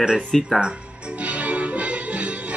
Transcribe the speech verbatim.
Teresita.